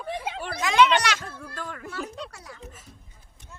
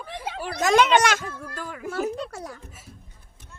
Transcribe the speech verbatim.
যুদ্ধ করবি